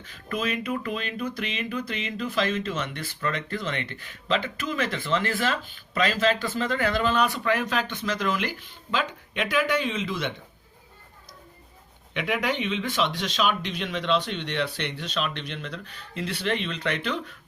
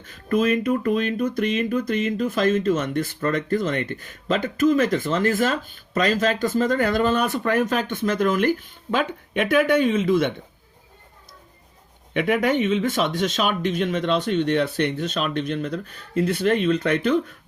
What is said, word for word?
two into two into three into three into five into one. This product is one eighty. But two methods. One is a prime factors method, another one also prime factors method only. But at a time you will do that. At a time you will be solved. This is a short division method also. They are saying this is a short division method. In this way you will try to